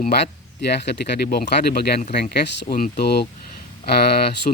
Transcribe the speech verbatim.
sumbat ya ketika dibongkar di bagian crankcase untuk uh,